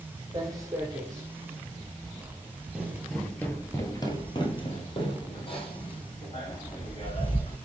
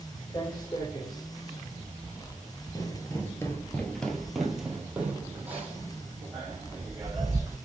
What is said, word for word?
Bench staircase.